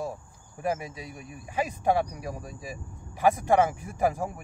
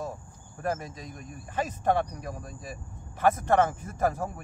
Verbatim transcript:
그 다음에 이제 이거 이 하이스타 같은 경우도 이제 바스타랑 비슷한 성분.